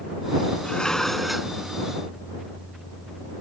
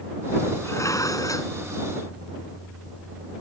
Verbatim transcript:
(no speech)